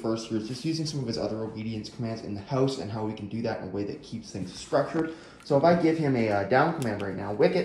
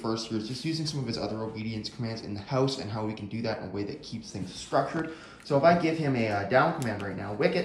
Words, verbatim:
first here is just using some of his other obedience commands in the house and how we can do that in a way that keeps things structured. So if I give him a uh, down command right now, Wicket,